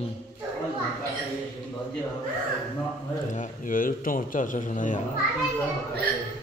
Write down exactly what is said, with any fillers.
有的种这这是那样。